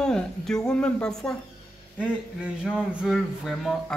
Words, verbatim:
Du coup, même parfois, et les gens veulent vraiment